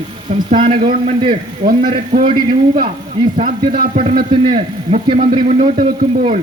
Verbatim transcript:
സംസ്ഥാന ഗവൺമെന്റ് ഒന്നര കോടി രൂപ ഈ സാധ്യതാ പഠനത്തിന് മുഖ്യമന്ത്രി മുന്നോട്ട് വെക്കുമ്പോൾ